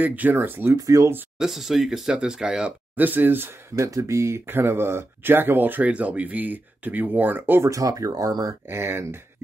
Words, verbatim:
big generous loop fields. This is so you can set this guy up. This is meant to be kind of a jack of all trades L B V to be worn over top your armor, and